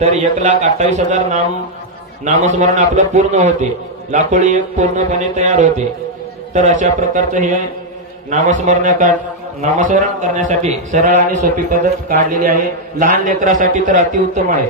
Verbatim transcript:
तर एक लाख अठ्ठावीस हजार नाम नामस्मरण आपलं पूर्ण होते, लाखोळी एक पूर्णपणे तयार होते। तर अशा प्रकारचं हे नामस्मरण नामस्मरण करण्यासाठी सरळ आणि सोपी पद्धत काढलेली आहे। लहान लेकरासाठी तर अतिउत्तम आहे।